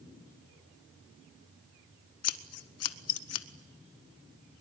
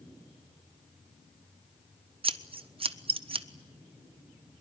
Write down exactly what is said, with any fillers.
(no speech)